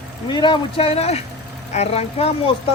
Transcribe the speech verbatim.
Mira, muchachos, arrancamos.